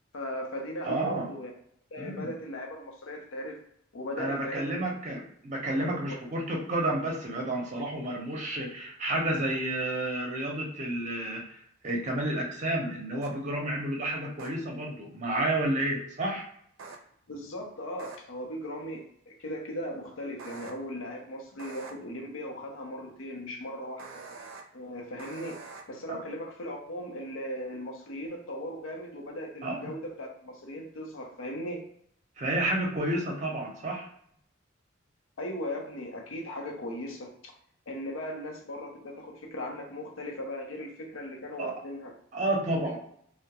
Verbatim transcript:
ف- فدي لا دي اه. برضو يعني بدات اللعيبه المصريه تتعرف، وبدا انا الجهاز. بكلمك بكلمك مش في كرة القدم بس، بعيد عن صلاح ومرموش، حاجة زي آه، رياضة ال- آه، كمال الأجسام، إن هو بيجي رامي يعملوا ده حاجة كويسة برضو معايا ولا إيه؟ صح؟ بالظبط اه، هو بيج رامي كده كده مختلف، يعني اول لاعب مصري ياخد اولمبيا وخدها مرتين مش مره واحده. آه، فاهمني. بس انا بكلمك في العموم ال- المصريين اتطوروا جامد، وبدات اه. الجوده بتاعت المصريين تظهر. فاهمني. فهي حاجة كويسة طبعا، صح؟ ايوه يا ابني اكيد حاجه كويسه، ان بقى الناس بره تبدا تاخد فكره عنك مختلفه بقى غير الفكره اللي كانوا اه. واخدينها. آه طبعا.